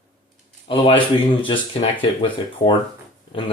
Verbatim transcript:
Otherwise, we can just connect it with a cord.